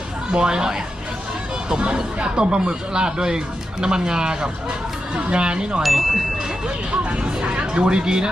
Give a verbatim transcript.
บอยต้มปลาหมึกต้มปลาหมึกราดด้วยน้ำมันงากับงานิดหน่อยดูดีๆนะ